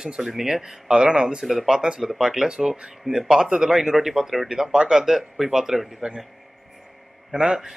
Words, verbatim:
சொல்லியிருந்தீங்க. அதெல்லாம் நான் வந்து சிலதை பார்த்தேன், சிலதை பார்க்கல. ஸோ இந்த பார்த்ததெல்லாம் இன்னொரு வாட்டி பார்த்துட வேண்டியதான், பார்க்காத போய் பார்த்துட வேண்டியதாங்க. ஏன்னா